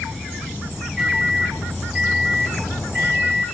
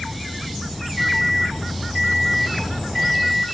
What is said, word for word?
(no speech)